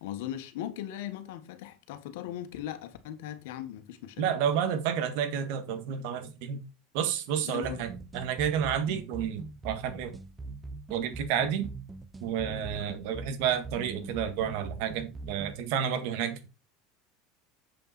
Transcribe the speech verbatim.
وما اظنش ممكن نلاقي مطعم فاتح بتاع فطار وممكن لا، فانت هات يا عم مفيش مشاكل. لا لو بعد الفجر هتلاقي كده كده في المفروض طعمها فاتحين. بص بص هقول لك حاجه، احنا كده كده نعدي ون- وهخلي واجيب كيك عادي، وبحيث بقى الطريق وكده جوعنا ولا حاجه آه، تنفعنا برضو هناك.